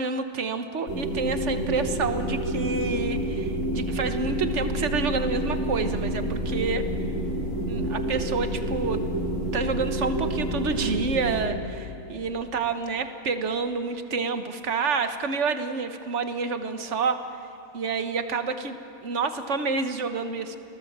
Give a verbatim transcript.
mesmo tempo e tem essa impressão de que, de que faz muito tempo que você tá jogando a mesma coisa, mas é porque a pessoa, tipo, tá jogando só um pouquinho todo dia e não tá, né, pegando muito tempo, fica, ah, fica meia horinha, fica uma horinha jogando só, e aí acaba que, nossa, tô meses jogando isso.